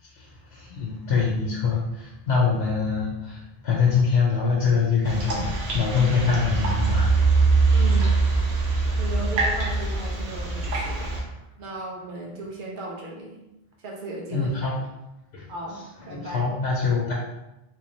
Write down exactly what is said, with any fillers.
嗯，对，没错。那我们反正今天聊了这个，就感觉脑洞被开了很多。嗯，我觉得这个话题还挺有意思的。那我们就先到这里，下次有机会嗯，好，再聊。好，拜拜。好，那就拜。